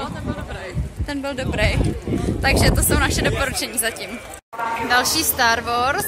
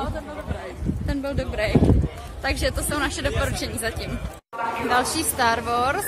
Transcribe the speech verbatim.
Ten byl dobrý. Takže to jsou naše doporučení zatím. Další Star Wars.